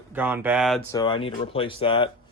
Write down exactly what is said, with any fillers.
gone bad, so I need to replace that.